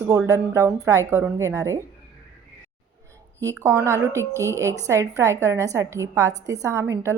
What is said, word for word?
Golden brown fry करून घेणार आहे। ही कॉर्न आलू टिक्की एक साइड फ्राय करण्यासाठी पाच ते सहा मिनिटं